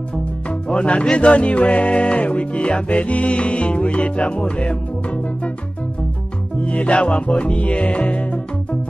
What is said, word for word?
Ona ndizo niwe wiki ya mbeli uyeta murembo Yila wambonie